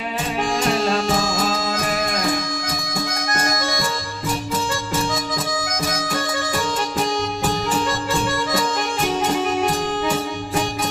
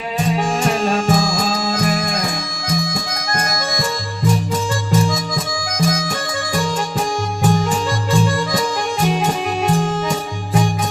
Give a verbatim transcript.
(no speech)